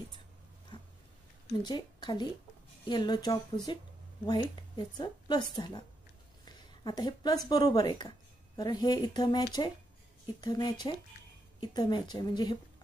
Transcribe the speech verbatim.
म्हणजे खाली येल्लोच्या opposite white याचं प्लस झालं. आता हे प्लस बरोबर आहे का, कारण हे इथं मॅच आहे, इथं मॅच आहे, इथं मॅच आहे, म्हणजे हे